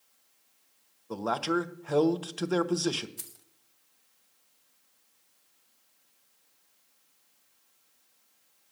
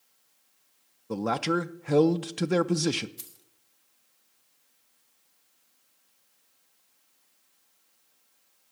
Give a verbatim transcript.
The latter held to their position.